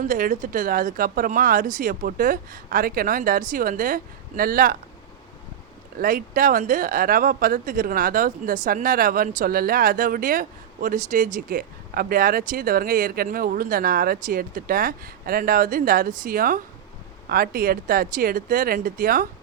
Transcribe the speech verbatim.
வந்து எடுத்துட்டது அதுக்கப்புறமா அரிசியை போட்டு அரைக்கணும். இந்த அரிசி வந்து நல்லா லைட்டாக வந்து ரவை பதத்துக்கு இருக்கணும். அதாவது இந்த சன்ன ரவைன்னு சொல்லலை, அதை விட ஒரு ஸ்டேஜுக்கு அப்படி அரைச்சி இதை வருங்க. ஏற்கனவே உளுந்தை நான் அரைச்சி எடுத்துட்டேன். ரெண்டாவது இந்த அரிசியும் ஆட்டி எடுத்தாச்சு. எடுத்து ரெண்டுத்தையும்